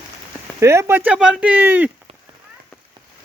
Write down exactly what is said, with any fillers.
ए बच्चा पार्टी